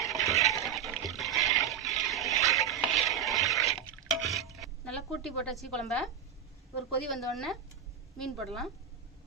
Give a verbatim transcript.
நல்லா கூட்டி போட்டாச்சு குழம்ப. ஒரு கொதி வந்த உடனே மீன் போடலாம்.